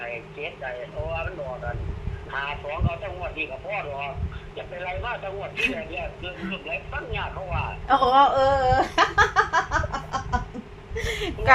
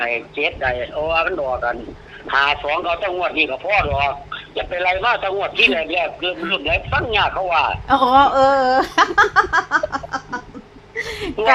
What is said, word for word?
ไอ้เจ็ดไอ้โอ้มันดอกกันหาสองเขาจังหวัดนี่กับพ่อหรอกอย่าไปไรมาจังหวัดที่ไหนเนี่ยเกินรุ่นไหนฟังยากเขาว่าอ๋อเออ